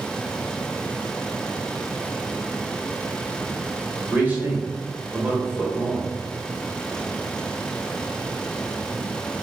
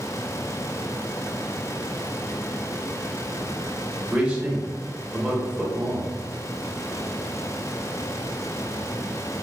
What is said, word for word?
Great state, about a foot long.